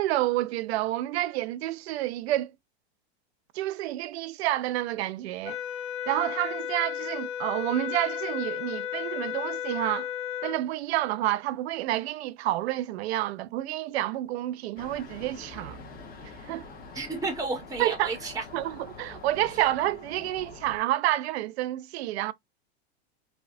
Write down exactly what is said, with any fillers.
了，我觉得我们家简直就是一个就是一个地下的那种感觉。然后他们家就是呃，我们家就是你你分什么东西哈，分的不一样的话，他不会来跟你讨论什么样的，不会跟你讲不公平，他会直接抢。我们也会抢。我家小的他直接给你抢，然后大就很生气，然后